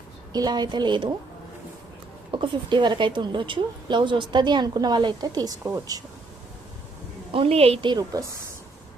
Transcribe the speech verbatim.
ఇలా అయితే లేదు, ఒక ఫిఫ్టీ వరకు అయితే ఉండొచ్చు. బ్లౌజ్ వస్తుంది అనుకున్న వాళ్ళైతే తీసుకోవచ్చు. Only eighty rupees.